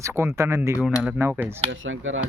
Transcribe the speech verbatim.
कोणता नंदी घेऊन आलात, नाव काय? शंकर